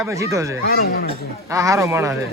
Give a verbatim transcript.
સીધો છે. આ હારો માણસ છે.